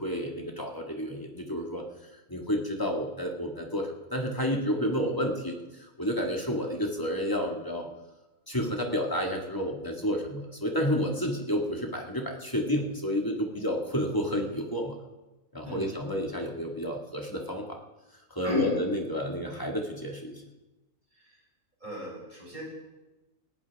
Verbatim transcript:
会那个找到这个原因，就就是说你会知道我们在我们在做什么，但是他一直会问我问题，我就感觉是我的一个责任要你知道去和他表达一下，就是说我们在做什么，所以但是我自己又不是百分之百确定，所以就比较困惑和疑惑嘛，然后就想问一下有没有比较合适的方法和我的那个那个孩子去解释一下。呃，首先